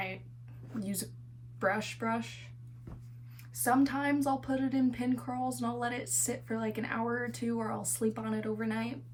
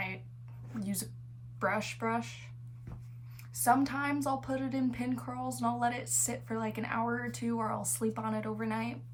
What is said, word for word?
I use a brush brush. Sometimes I'll put it in pin curls and I'll let it sit for like an hour or two, or I'll sleep on it overnight.